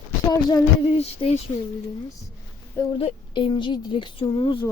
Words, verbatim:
Şarjörleri hiç değişmiyor bildiğiniz. Ve burada M G direksiyonumuz var.